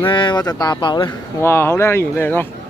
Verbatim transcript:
咧，我就大爆咧，哇，好靚型嚟咯〜